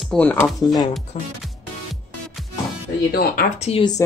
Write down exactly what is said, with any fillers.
spoon of milk. So you don't have to use